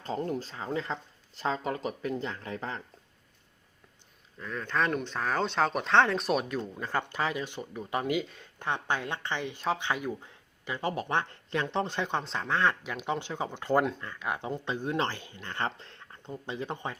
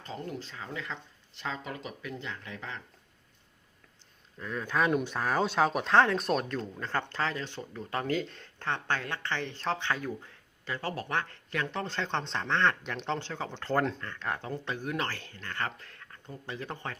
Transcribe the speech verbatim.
ของหนุ่มสาวนะครับชาวกรกฎเป็นอย่างไรบ้างอ่าถ้าหนุ่มสาวชาวกรกฎถ้ายังโสดอยู่นะครับถ้ายังโสดอยู่ตอนนี้ถ้าไปรักใครชอบใครอยู่ยังต้องบอกว่ายังต้องใช้ความสามารถยังต้องใช้ความอดทนอ่าต้องตื้อหน่อยนะครับต้องตื้อต้องคอย